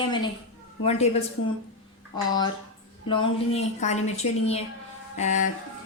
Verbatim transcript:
मैंने one table spoon और लौंग लिए, काली मिर्चें लिए हैं,